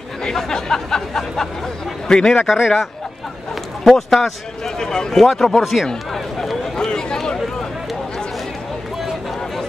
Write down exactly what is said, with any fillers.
Primera carrera, postas cuatro por cien.